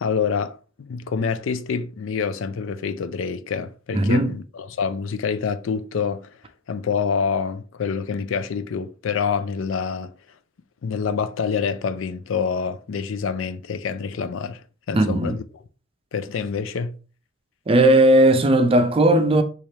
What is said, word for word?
Allora, come artisti io ho sempre preferito Drake, perché, Mh-mh. non lo so, musicalità e tutto è un po' quello che mi piace di più, però nella, nella battaglia rap ha vinto decisamente Kendrick Lamar, senza ombra Mh-mh. di dubbio. Per te invece? Eh, sono d'accordo.